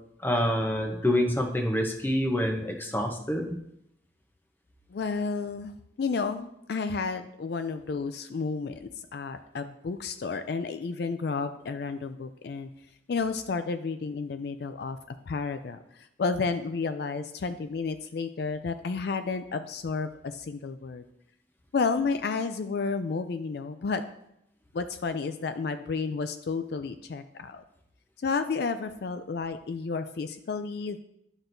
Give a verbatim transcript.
Uh, doing something risky when exhausted? Well, you know, I had one of those moments at a bookstore and I even grabbed a random book and, you know, started reading in the middle of a paragraph. Well, then realized twenty minutes later that I hadn't absorbed a single word. Well, my eyes were moving, you know, but what's funny is that my brain was totally checked out. So, have you ever felt like you're physically